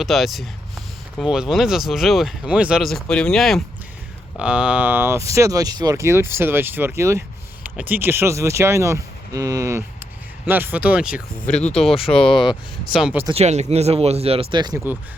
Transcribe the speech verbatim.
репутації. От, вони заслужили, ми зараз їх порівняємо. А, все двадцять четвірки йдуть, все двадцять четвірки йдуть. А тільки що, звичайно, м- наш фотончик, в ряду того, що сам постачальник не завозить зараз техніку,